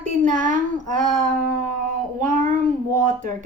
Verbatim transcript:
ng uh, warm water.